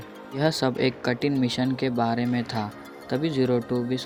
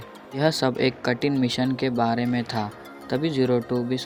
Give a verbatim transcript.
यह सब एक कठिन मिशन के बारे में था। तभी ज़ीरो टू